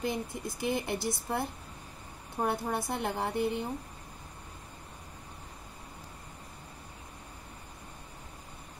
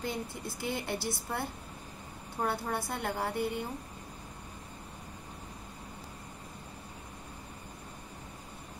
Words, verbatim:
Pen इसके edges पर थोड़ा थोड़ा सा लगा दे रही हूँ।